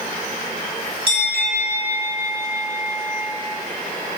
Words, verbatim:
(no speech)